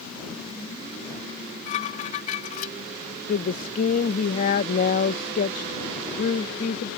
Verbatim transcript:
Did the scheme he had now sketched through feasible?